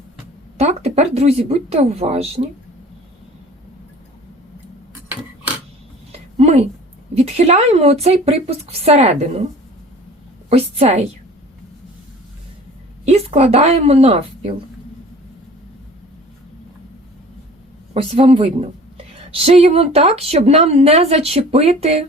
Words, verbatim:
Так, тепер, друзі, будьте уважні. Ми відхиляємо оцей припуск всередину, ось цей, і складаємо навпіл. Ось вам видно. Шиємо так, щоб нам не зачепити